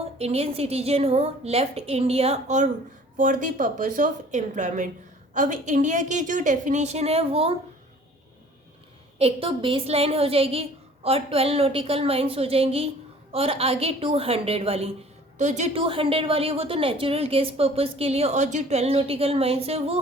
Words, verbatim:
Indian citizen हो, left India और for the purpose of employment. अब इंडिया की जो डेफिनेशन है वो एक तो बेस लाइन हो जाएगी और ट्वेल्व नॉटिकल माइल्स हो जाएंगी और आगे टू हंड्रेड वाली। तो जो टू हंड्रेड वाली है वो तो नेचुरल गैस पर्पस के लिए और जो ट्वेल्व नॉटिकल माइल्स है वो